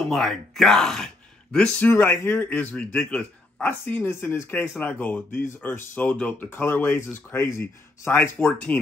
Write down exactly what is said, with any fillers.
Oh my God, this shoe right here is ridiculous. I seen this in this case and I go, these are so dope. The colorways is crazy. Size fourteen.